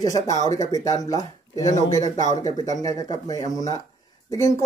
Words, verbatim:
Sa tao ni Kapitan bla. Tinanong kay ng tao ni Kapitan nga kakap may amuna. Tingin ko